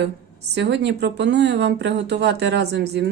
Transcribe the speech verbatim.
Сьогодні пропоную вам приготувати разом зі мною